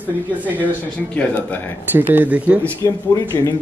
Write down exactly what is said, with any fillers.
तरीके से hair extension किया जाता है। ठीक है, ये देखिए तो इसकी हम पूरी ट्रेनिंग